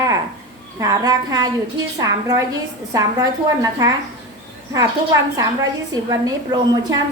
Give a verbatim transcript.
ค่ะราคาอยู่ที่สามร้อยยี่สิบ สามร้อยถ้วนนะคะค่ะทุกวันสามร้อยยี่สิบวันนี้โปรโมชั่น